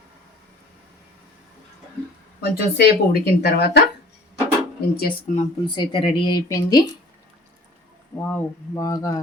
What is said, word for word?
కొంచెం సేపు ఉడికిన తర్వాత దించేసుకున్నాం. పులుసు అయితే రెడీ అయిపోయింది. వావ్, బాగా